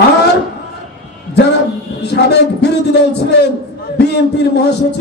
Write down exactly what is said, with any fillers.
আর যারা সাবেক বিরোধী দল ছিলেন বিএনপির মহাসচিব